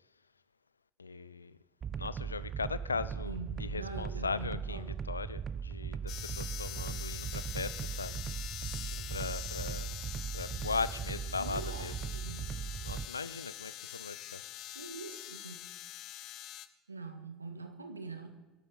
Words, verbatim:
E, nossa, eu já vi cada caso irresponsável aqui em Vitória de, das pessoas tomando isso pra festa, sabe? Pra, pra, pra boate mesmo, balada mesmo. Nossa, imagina como é que a pessoa vai ficar. Não, não combina, não.